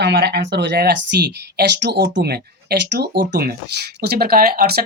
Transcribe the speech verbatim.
हमारा आंसर हो जाएगा सी, एच टू ओ टू में, एच टू ओ टू में। उसी प्रकार अड़सठ